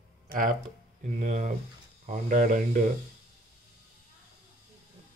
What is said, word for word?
app in uh, Android and uh,